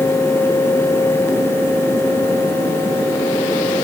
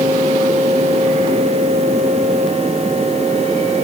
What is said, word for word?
(no speech)